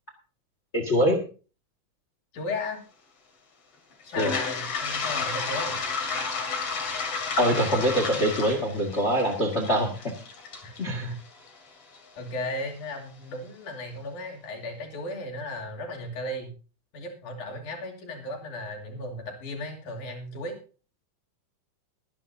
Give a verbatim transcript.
Cây chuối. Chuối á? Sao? Ừ. Thôi tôi không biết tôi chọn cây chuối, ông đừng có làm tôi phân tâm. Ok, thế ông đúng lần này không đúng ấy, tại tại trái chuối thì nó là rất là nhiều kali, nó giúp hỗ trợ huyết áp ấy, chức năng cơ bắp, nên là những người mà tập gym ấy thường hay ăn chuối.